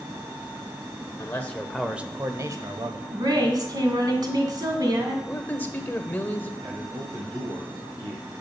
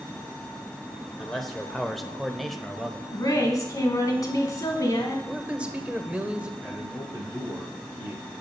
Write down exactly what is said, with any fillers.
Unless your powers of coordination are welcome. Grace came running to meet Sylvia. Who have been speaking of millions of... At an open door, he